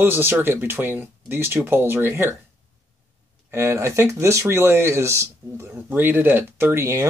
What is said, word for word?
close the circuit between these two poles right here. And I think this relay is rated at thirty amps.